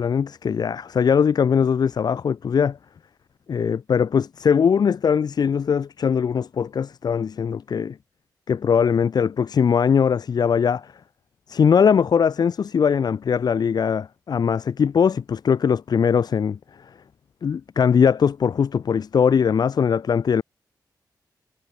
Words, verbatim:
La neta es que ya, o sea, ya los vi campeones dos veces abajo y pues ya. Eh, pero pues según estaban diciendo, estaba escuchando algunos podcasts, estaban diciendo que, que probablemente al próximo año ahora sí ya vaya, si no a lo mejor ascenso, sí vayan a ampliar la liga a más equipos y pues creo que los primeros en candidatos por justo por historia y demás son el Atlante y el